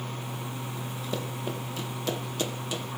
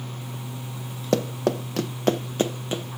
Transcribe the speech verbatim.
(no speech)